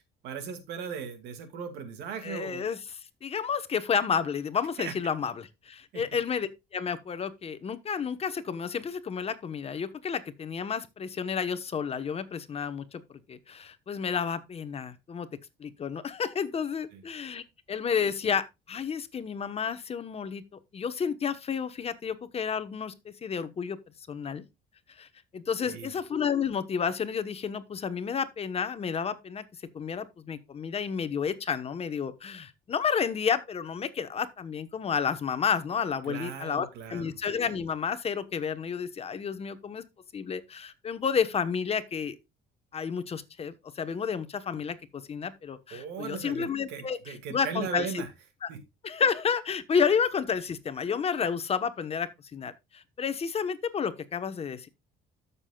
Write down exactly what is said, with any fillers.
Para esa espera de de esa curva de aprendizaje, o Es digamos que fue amable, de vamos a decirlo amable. Él él me decía, me acuerdo que nunca nunca se comió, siempre se comió la comida. Yo creo que la que tenía más presión era yo sola, yo me presionaba mucho porque, pues, me daba pena, ¿cómo te explico, no? Entonces, Sí. él me decía: "Ay, es que mi mamá hace un molito", y yo sentía feo, fíjate, yo creo que era alguna especie de orgullo personal. Entonces, esa Sí. fue una de mis motivaciones. Yo dije: "No, pues a mí me da pena", me daba pena que se comiera, pues, mi comida y medio hecha, ¿no? Medio no me rendía, pero no me quedaba tan bien como a las mamás, ¿no? A la abuelita, a la Claro, otra, a mi claro. suegra, a mi mamá, cero que ver, ¿no? Yo decía: "Ay, Dios mío, ¿cómo es posible?". Vengo de familia que hay muchos chefs, o sea, vengo de mucha familia que cocina, pero, pues, yo Órale, que simplemente que que que iba traen la contra el sistema. vena. Pues, yo no iba contra el sistema, yo me rehusaba a aprender a cocinar, precisamente por lo que acabas de decir.